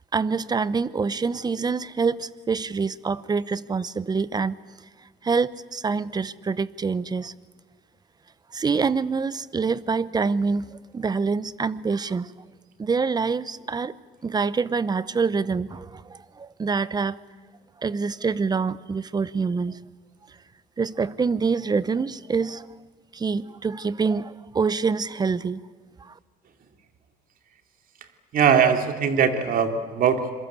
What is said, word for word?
Understanding ocean seasons helps fisheries operate responsibly and helps scientists predict changes. Sea animals live by timing, balance, and patience. Their lives are guided by natural rhythms that have existed long before humans. Respecting these rhythms is key to keeping oceans healthy. Yeah, I also think that uh, about